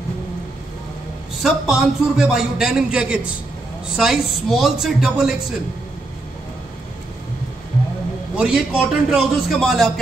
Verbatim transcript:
सब पांच सौ रुपए भाइयों। डेनिम जैकेट्स साइज स्मॉल से डबल एक्सेल, और ये कॉटन ट्राउजर्स का माल है।